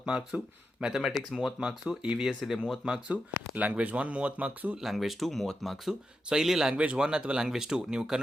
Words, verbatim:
Marks, mathematics ಮೂವತ್ತು marks, E V S ಇದೆ ಮೂವತ್ತು ಮಾರ್ಕ್ಸು, ಲ್ಯಾಂಗ್ವೇಜ್ ಒನ್ ಮೂವತ್ತು ಮಾರ್ಕ್ಸು, ಲ್ಯಾಂಗ್ವೇಜ್ ಟು ಮೂವತ್ತು ಮಾರ್ಕ್ಸು. ಸೊ ಇಲ್ಲಿ ಲ್ಯಾಂಗ್ವೇಜ್ ಒನ್ ಅಥವಾ ಲ್ಯಾಂಗ್ವೇಜ್ ಟು ನೀವು ಕನ್ನಡ